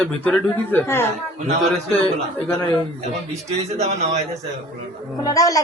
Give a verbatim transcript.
ভিতরে ঢুকিছে, ভিতরে এখানে বৃষ্টি হয়েছে তো আমার নাও আইতেছে।